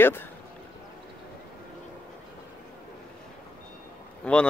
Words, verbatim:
Вон